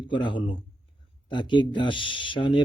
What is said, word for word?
করা হলো। তাকে গাসসানের